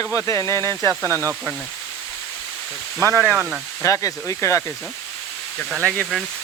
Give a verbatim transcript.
లేకపోతే నేనేం చేస్తానని ఒక్కడిని మనోడేమన్నా రాకేష్ ఇక్కడ రాకేష్ అలాగే ఫ్రెండ్స్